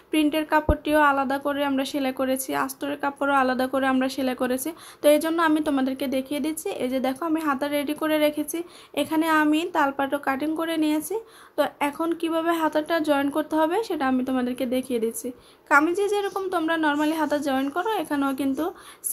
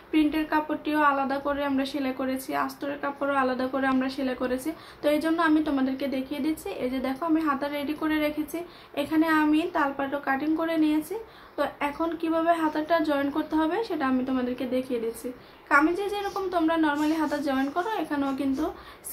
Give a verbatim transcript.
প্রিন্টের কাপড়টিও আলাদা করে আমরা সেলাই করেছি, আস্তরের কাপড়ও আলাদা করে আমরা সেলাই করেছি। তো এই জন্য আমি তোমাদেরকে দেখিয়ে দিচ্ছি। এই যে দেখো আমি হাতা রেডি করে রেখেছি, এখানে আমি তালপাটও কাটিং করে নিয়েছি। তো এখন কিভাবে হাতাটা জয়েন করতে হবে সেটা আমি তোমাদেরকে দেখিয়ে দিচ্ছি। কামিজে যেরকম তোমরা নর্মালি হাতা জয়েন করো, এখানেও কিন্তু